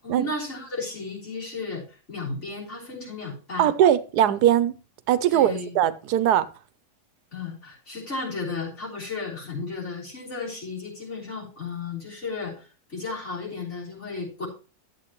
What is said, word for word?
那那时候的洗衣机是两边，它分成两哦，半，对，两边，哎，这个我记对，得，真的。呃，是站着的，它不是横着的。现在的洗衣机基本上，嗯，就是比较好一点的就会滚，